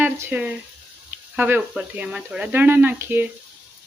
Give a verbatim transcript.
છે. હવે ઉપરથી એમાં થોડા ધાણા નાખીએ.